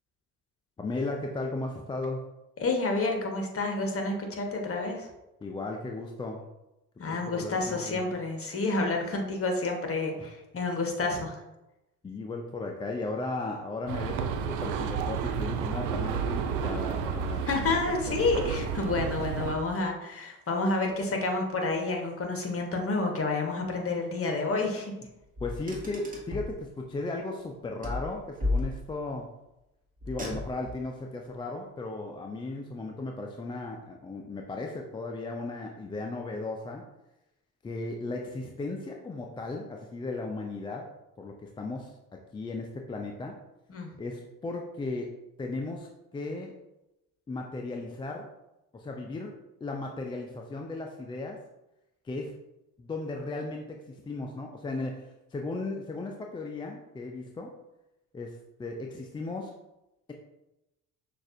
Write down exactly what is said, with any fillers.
Pamela, ¿qué tal? ¿Cómo has estado? Hey Javier, ¿cómo estás? Gusto en escucharte otra vez. Igual, qué gusto. Qué Ah, un gusto hablar gustazo contigo. siempre. Sí, hablar contigo siempre es un gustazo. Y igual por acá. Y ahora, ahora me había propuesto para conversar y te dije, no, Pamela tiene que estar. Sí. Bueno, bueno, vamos a, vamos a ver qué sacamos por ahí, algún conocimiento nuevo que vayamos a aprender el día de hoy. Pues sí, es que fíjate que escuché de algo súper raro, que según esto, digo, a lo mejor a ti no se te hace raro, pero a mí en su momento me pareció una, un- me parece todavía una idea novedosa, que la existencia como tal, así de la humanidad, por lo que estamos aquí en este planeta, Mm. es porque tenemos que materializar, o sea, vivir la materialización de las ideas, que es donde realmente existimos, ¿no? O sea, en el- según, según esta teoría que he visto, este, existimos